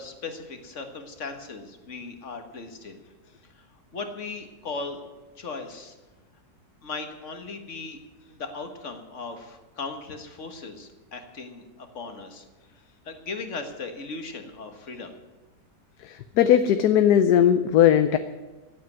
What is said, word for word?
specific circumstances we are placed in. What we call choice might only be the outcome of countless forces acting upon us, uh, giving us the illusion of freedom. But if determinism were entirely